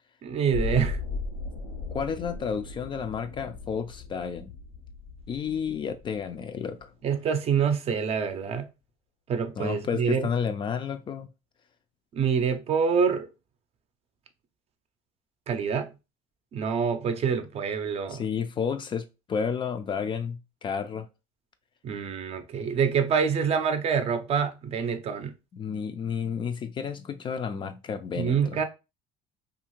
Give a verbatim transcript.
Ni idea. ¿Cuál es la traducción de la marca Volkswagen? Y ya te gané, loco. Esta sí no sé, la verdad. Pero No, pues pues que está en mire, alemán, loco. miré por calidad. No, coche del pueblo. Sí, Volks es pueblo, Wagen, carro. Mm, ok. ¿De qué país es la marca de ropa Benetton? Ni, ni, ni siquiera he escuchado la marca Benetton. Nunca.